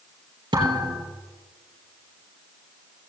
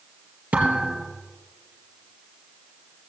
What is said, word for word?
(no speech)